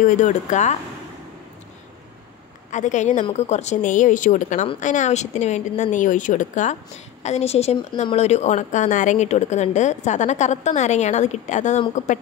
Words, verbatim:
ചെയ്ത് കൊടുക്കുക. അത് കഴിഞ്ഞ് നമുക്ക് കുറച്ച് നെയ്യ് ഒഴിച്ച് കൊടുക്കണം. അതിനാവശ്യത്തിന് വേണ്ടുന്ന നെയ്യ് ഒഴിച്ച് കൊടുക്കുക. അതിനുശേഷം നമ്മളൊരു ഉണക്ക നാരങ്ങ ഇട്ട് കൊടുക്കുന്നുണ്ട്. സാധാരണ കറുത്ത നാരങ്ങയാണ്, അത് കിട്ടാതെ നമുക്ക്